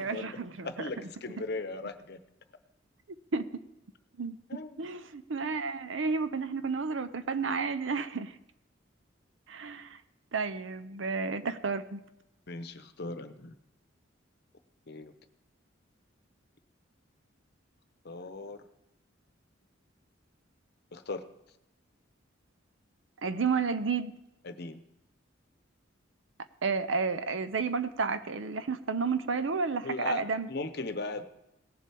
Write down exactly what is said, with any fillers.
قال لك اسكندريه رايح جاي. لا ايه ما كنا احنا كنا أسرة واترفدنا عادي. طيب آه، انت اختار. ماشي اختار انا. اوكي اوكي اختار. اخترت. قديم ولا جديد؟ قديم. آه، آه، آه، زي برضو بتاع اللي احنا اخترناه من شوية دول ولا حاجة لا أقدم؟ ممكن يبقى